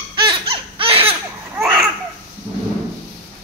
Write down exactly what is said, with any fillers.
(no speech)